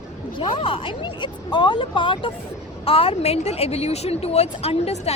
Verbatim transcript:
Yeah, I mean, it's all a part of our mental evolution towards understanding.